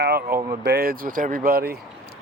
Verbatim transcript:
out on the beds with everybody.